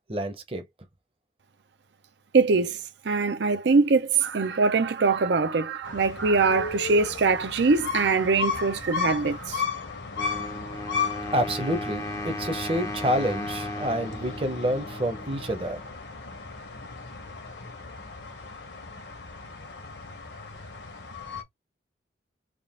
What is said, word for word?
landscape. It is, and I think it's important to talk about it, like we are to share strategies and reinforce good habits. Absolutely. It's a shared challenge and we can learn from each other.